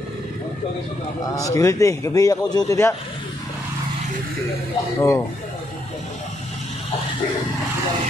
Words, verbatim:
Security, gabi ako duty dia. Oh.